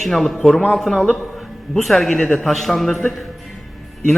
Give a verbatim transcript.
alıp koruma altına alıp bu sergiyle de taşlandırdık.